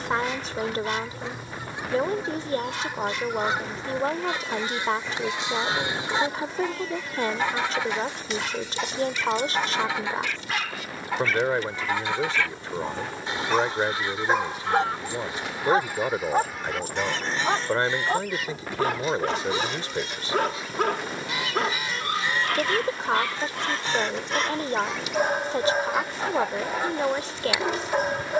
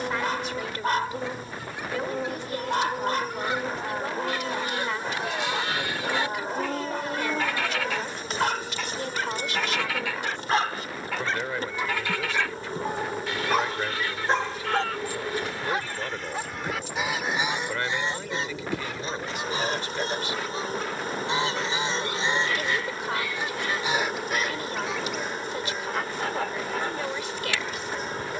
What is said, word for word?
Silence reigned around him. No enthusiastic author welcomed the one-year-old Wendy back to his club and comforted him after the rough usage of the unpolished shopping bags. From there I went to the University of Toronto, where I graduated in eighteen ninety-one. Where he got it all, I don't know, but I am inclined to think it came more or less out of the newspapers. Give me the cock of Keith Burns or any yarn. Such cocks, however, you know are scarce.